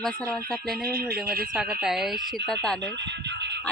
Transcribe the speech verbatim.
सर्वांचं आपल्या नवीन व्हिडिओमध्ये स्वागत आहे. शेतात आलोय